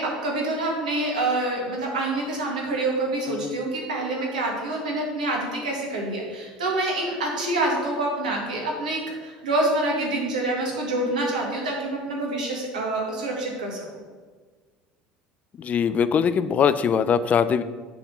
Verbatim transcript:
अब कभी तो ना अपने अ, मतलब आईने के सामने खड़े होकर भी हुँ, हुँ, सोचती हूँ हुँ। कि पहले मैं क्या थी और मैंने अपनी आदतें कैसे कर ली है। तो मैं इन अच्छी आदतों को अपना के अपने एक रोज़मर्रा की दिनचर्या में उसको जोड़ना चाहती हूँ ताकि मैं अपना भविष्य से अ, सुरक्षित कर सकूँ। जी, बिल्कुल देखिए बहुत अच्छी बात है, आप चाहते भी